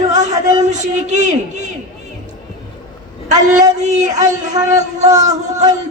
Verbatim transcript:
أحد المشركين الذي ألهم الله قلبه